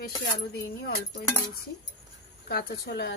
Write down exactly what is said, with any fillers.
বেশি আলু দিইনি, অল্পই দিয়েছি। কাঁচা ছোলা